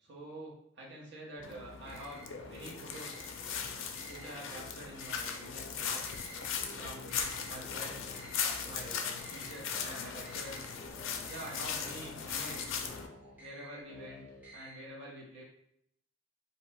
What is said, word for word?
So I can say that uh, I have many photos which I have captured in my village from my friends, my teachers, and my lecturers. Yeah, I have many moments wherever we went and wherever we played.